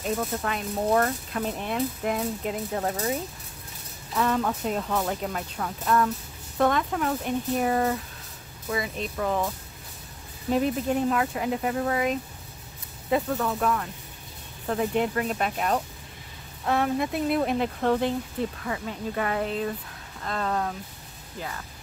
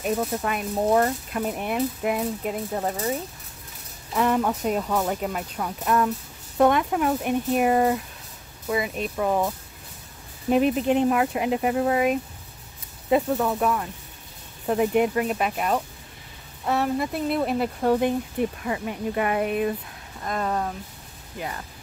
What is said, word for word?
able to find more coming in than getting delivery. Um, I'll show you a haul like in my trunk. Um, so last time I was in here, we're in April, maybe beginning March or end of February, this was all gone. So they did bring it back out. Um, nothing new in the clothing department, you guys. Um, yeah.